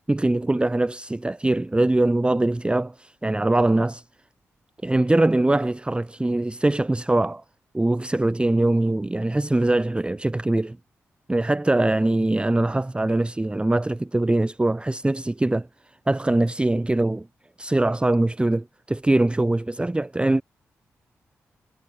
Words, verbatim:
ممكن يكون لها نفس تأثير الأدوية المضادة للاكتئاب يعني على بعض الناس. يعني مجرد إن الواحد يتحرك يستنشق بس هواء ويكسر روتين يومي يعني يحسن مزاجه بشكل كبير. يعني حتى يعني أنا لاحظت على نفسي يعني لما أترك التمرين أسبوع أحس نفسي كذا أثقل نفسيا كذا، وتصير أعصابي مشدودة تفكيري مشوش، بس أرجع